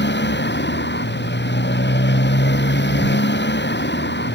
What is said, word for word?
(no speech)